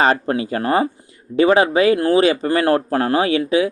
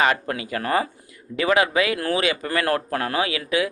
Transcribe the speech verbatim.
Add பண்ணிக்கணும். Divided by நூறு எப்பவுமே நோட் பண்ணணும். இன்ட்டு